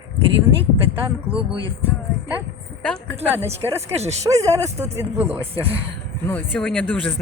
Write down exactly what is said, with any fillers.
Керівник питань клубу «Іртут». Так? Так, Світланочка, розкажи, що зараз тут відбулося? Ну, сьогодні дуже